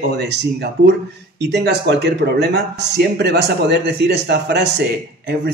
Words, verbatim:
o de Singapur y tengas cualquier problema, siempre vas a poder decir esta frase: Everything